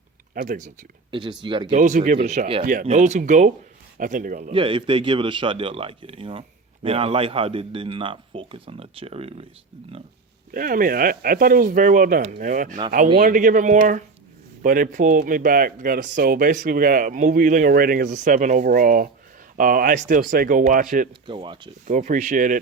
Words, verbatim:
I think so too. It's just you got to give those who give it a shot. Yeah. yeah, yeah. Those who go, I think they're gonna love yeah, it. Yeah, if they give it a shot, they'll like it. You know, and yeah. I like how they did not focus on the chariot race. You know? Yeah, I mean, I, I thought it was very well done. I me. wanted to give it more, but it pulled me back. Got a, so basically, we got a movie lingo rating is a seven overall. Uh, I still say go watch it. Go watch it. Go appreciate it.